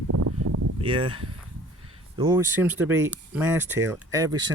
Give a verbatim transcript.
Yeah, there always seems to be mare's tail every single